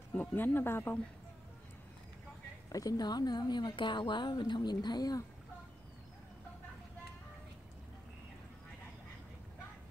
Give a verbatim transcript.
Một nhánh là ba bông ở trên đó nữa, nhưng mà cao quá mình không nhìn thấy không.